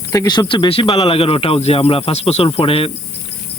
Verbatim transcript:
থেকে সবচেয়ে বেশি ভালো লাগে ওটাও যে আমরা পাঁচ বছর পরে